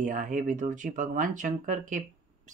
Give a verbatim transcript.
किया है। विदुर जी भगवान शंकर के